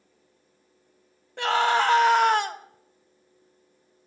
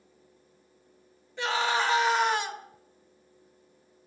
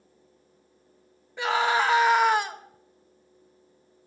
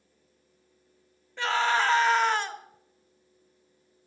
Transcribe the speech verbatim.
No!